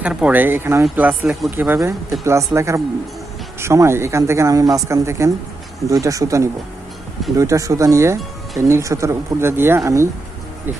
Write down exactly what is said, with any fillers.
লেখার পরে এখানে আমি প্লাস লিখবো কীভাবে, তো প্লাস লেখার সময় এখান থেকে আমি মাঝখান থেকে দুইটা সুতা নিব, দুইটা সুতা নিয়ে নীল সুতার উপর দিয়ে আমি